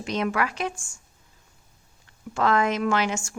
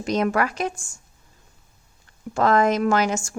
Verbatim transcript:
be in brackets by minus